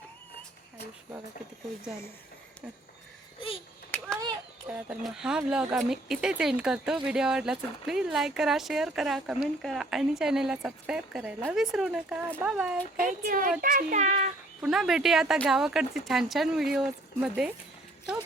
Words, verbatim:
आयुष बघा किती खुश झालं. चला तर मग हा व्लॉग आम्ही इथेच एंड करतो. व्हिडिओ आवडला तर प्लीज लाईक करा, शेअर करा, कमेंट करा आणि चॅनलला सबस्क्राईब करायला विसरू नका. Bye bye, thanks for watching. पुन्हा भेटूया आता गावाकडचे छान छान व्हिडिओमध्ये.